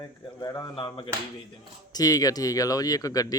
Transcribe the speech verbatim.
ਵੈੜਾਂ ਦੇ ਨਾਲ ਮੈਂ ਗੱਡੀ ਵੇਚ ਦੇਣੀ। ਠੀਕ ਹੈ ਠੀਕ ਹੈ, ਲਓ ਜੀ ਇੱਕ ਗੱਡੀ